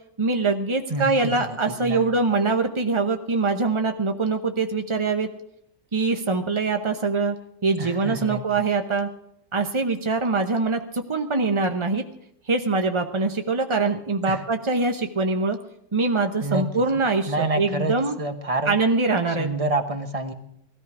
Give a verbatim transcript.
मी लगेच का याला असं एवढं मनावरती घ्यावं, की माझ्या मनात नको-नको तेच विचार यावेत, की संपलंय आता सगळं, हे जीवनच नको आहे आता. असे विचार माझ्या मनात चुकून पण येणार नाहीत, हेच माझ्या बापानं शिकवलं. कारण बापाच्या ह्या शिकवणीमुळं मी माझं नक्कीच. संपूर्ण आयुष्य नाही, नाही. एकदम खरंच अ, फारच आनंदी राहणार आहे. सुंदर आपण सांगितलं.